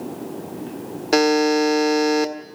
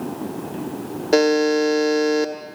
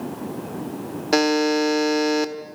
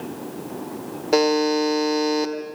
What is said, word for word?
(no speech)